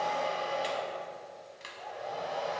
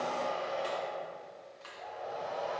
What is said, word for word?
(no speech)